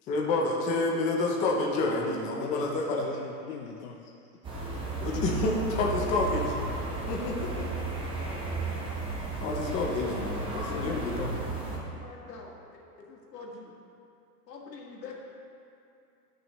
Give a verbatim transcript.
C'est bon, c'est mais that's talking German, you know. Voilà, c'est pas là. Talk is talking. Talk is talking. C'est bien le temps.